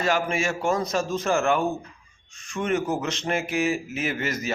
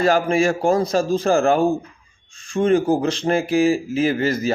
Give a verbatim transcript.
आपने यह कौन सा दूसरा राहु सूर्य को ग्रसने के लिए भेज दिया।